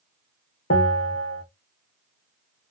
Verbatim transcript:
(no speech)